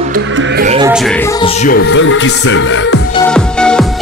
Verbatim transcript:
D J Giovan Kisana.